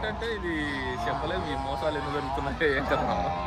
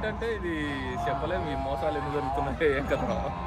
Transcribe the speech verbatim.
అంటే ఇది చెప్పలేము, ఈ మోసాలు ఎందుకు జరుగుతున్నాయి ఏం కదా.